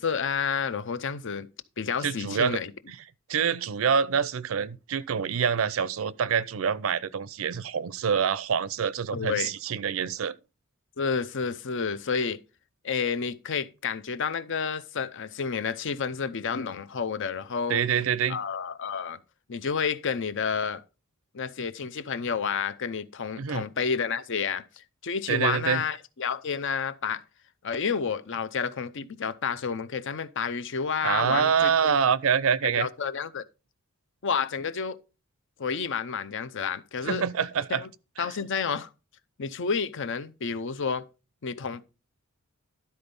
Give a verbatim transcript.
色啊，然后这样子比较喜就主要的，庆的。就是主要那时可能就跟我一样的，小时候大概主要买的东西也是红色啊、黄色这种很喜对，庆的颜色。是是是，所以诶，你可以感觉到那个新呃新年的气氛是比较浓厚的，然对后呃对对对，呃，你就会跟你的那些亲戚朋友啊，跟你同嗯哼，同辈的那些啊，就一起对对对对，玩啊，一起聊天啊，打呃，因为我老家的空地比较大，所以我们可以在那边打羽球啊，玩这个啊，OK OK OK 脚 OK，车这样子。哇，整个就回忆满满这样子啦。可是像到现在哦，你初一可能比如说你同